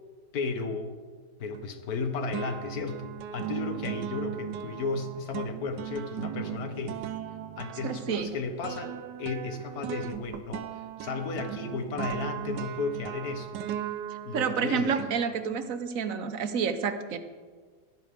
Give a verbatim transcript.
pero, pero pues puede ir para adelante, ¿cierto? Antes yo creo que ahí, yo creo que tú y yo estamos de acuerdo, ¿cierto? Es una persona que ante esas cosas que Sí, le pasan eh, es capaz de decir, bueno, no, salgo de aquí, voy para adelante, no me puedo quedar en eso. pero por ejemplo, Y en lo que tú me estás diciendo, ¿no? O sea, sí, exacto, que